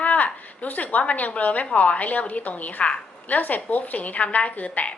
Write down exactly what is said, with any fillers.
ถ้ารู้สึกว่ามันยังเบลอไม่พอให้เลือกไปที่ตรงนี้ค่ะเลือกเสร็จปุ๊บสิ่งที่ทำได้คือแตะ